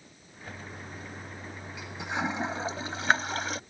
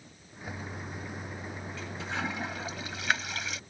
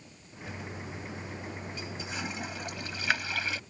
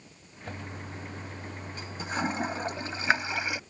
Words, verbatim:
(no speech)